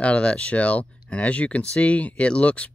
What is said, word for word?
out of that shell. And as you can see, it looks